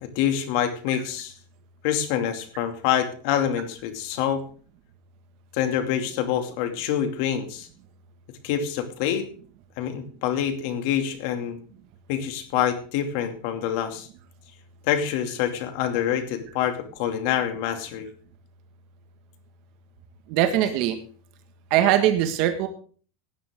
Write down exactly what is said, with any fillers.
A dish might mix crispiness from fried elements with soft, tender vegetables or chewy grains. It keeps the plate, I mean palate engaged and makes each bite different from the last. Texture is such an underrated part of culinary mastery. Definitely. I had a dessert